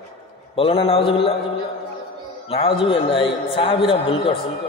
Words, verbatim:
বলো না নাউজুবিল্লাহ নাউজুবিল্লাহ সাহাবীরা ভুল করছে